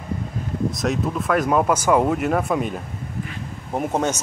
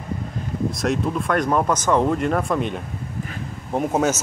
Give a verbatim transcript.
Isso aí tudo faz mal para a saúde, né, família? Vamos começar